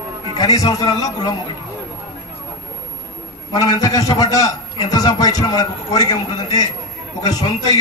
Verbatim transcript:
ఈ కనీస అవసరాల్లో గృహం ఒకటి. మనం ఎంత కష్టపడ్డా ఎంత సంపాదించినా మనకు ఒక కోరిక ఉంటుందంటే ఒక సొంత